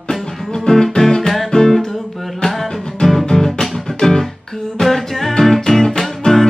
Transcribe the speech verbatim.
Takkan untuk berlalu. Ku berjanji